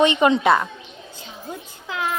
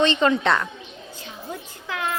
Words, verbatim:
ওই কোনটা?